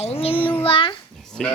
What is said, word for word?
Ingin dua.